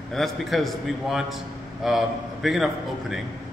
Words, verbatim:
And that's because we want um, a big enough opening